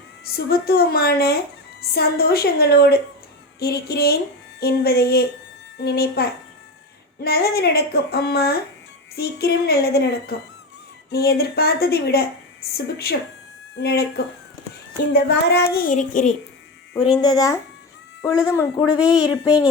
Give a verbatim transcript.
சுபத்துவமான சந்தோஷங்களோடு இருக்கிறேன் என்பதையே நினைப்பாய். நல்லது நடக்கும் அம்மா, சீக்கிரம் நல்லது நடக்கும். நீ எதிர்பார்த்ததை விட சுபிக்ஷம் நடக்கும். இந்த வாராகி இருக்கிறேன், புரிந்ததா? பொழுது முன் கூடவே இருப்பேன்.